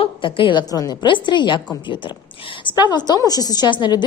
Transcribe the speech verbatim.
такий електронний пристрій, як комп'ютер. Справа в тому, що сучасна людина